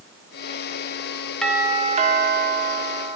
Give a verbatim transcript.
(no speech)